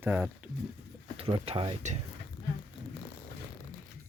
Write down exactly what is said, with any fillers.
that through a tide.